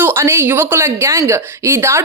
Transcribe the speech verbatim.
అనే యువకుల గ్యాంగ్ ఈ దాడి